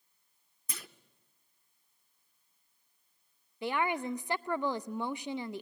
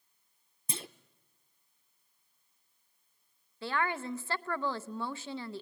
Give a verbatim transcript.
They are as inseparable as motion and the